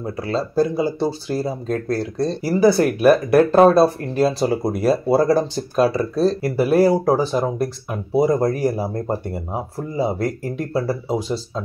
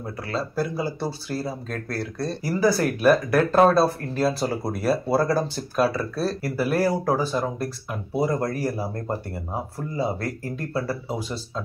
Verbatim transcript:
மீட்டர்ல Perungalathur Sriram gateway இருக்கு. இந்த சைட்ல டெட்ராய்ட் ஆஃப் இந்தியான்னு சொல்லக்கூடிய ஒரகடம் சிப்காட் இருக்கு. இந்த லே அவுட்டோட சரௌண்டிங்ஸ் அண்ட் போற வழி எல்லாமே பாத்தீங்கன்னா ஃபுல்லாவே இண்டிபெண்டன்ட் ஹவுசஸ் அண்ட்